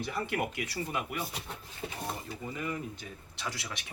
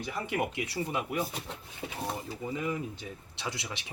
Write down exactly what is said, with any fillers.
이제 한 끼 먹기에 충분하고요. 어, 요거는 이제 자주 제가 시켜